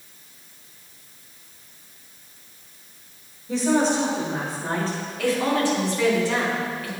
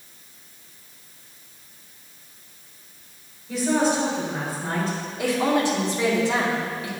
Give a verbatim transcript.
You saw us talking last night. If Omerton's really down, it